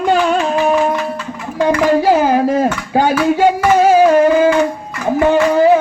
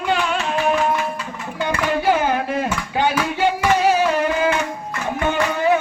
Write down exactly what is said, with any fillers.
நம்மையான காளியம்மா அம்மா